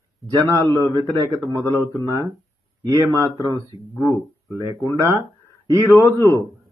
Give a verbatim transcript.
జనాల్లో వ్యతిరేకత మొదలవుతున్నా ఏమాత్రం సిగ్గు లేకుండా ఈరోజు